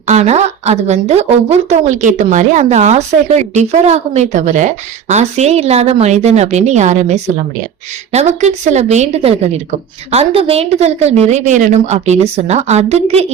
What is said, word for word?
ஆனா அது வந்து ஒவ்வொருத்தவங்களுக்கு ஏத்த மாதிரி அந்த ஆசைகள் டிஃபர் ஆகுமே தவிர ஆசையே இல்லாத மனிதன் அப்படின்னு யாருமே சொல்ல முடியாது. நமக்கு சில வேண்டுதல்கள் இருக்கும். அந்த வேண்டுதல்கள் நிறைவேறணும் அப்படின்னு சொன்னா அதுக்கு